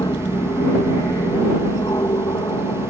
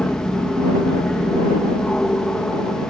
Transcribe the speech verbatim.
(no speech)